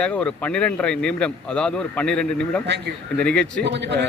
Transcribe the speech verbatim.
ஒரு பன்னிரெண்டரை நிமிடம், அதாவது ஒரு பன்னிரெண்டு நிமிடம் இந்த நிகழ்ச்சி